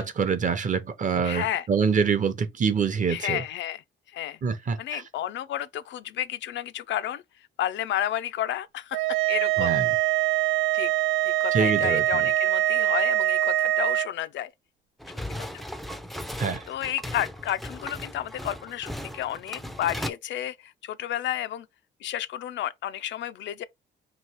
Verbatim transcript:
কাজ করে যে আসলে ক আ হ্যাঁ। টম অ্যান্ড জেরি বলতে কি বুঝিয়েছে? হ্যাঁ, হ্যাঁ, হ্যাঁ। মানে অনবরত খুঁজবে কিছু না কিছু কারণ। পারলে মারামারি করা এরকম। হ্যাঁ। ঠিক, ঠিক কথা ঠিকই এটা। এটা ধরেছেন। অনেকের মধ্যেই হয় এবং এই কথাটাও শোনা যায়। এটা। হ্যাঁ। তো এই কার কার্টুনগুলো কিন্তু আমাদের কল্পনার শক্তিকে অনেক বাড়িয়েছে ছোটবেলায় এবং বিশ্বাস করুন অ অনেক সময় ভুলে যাই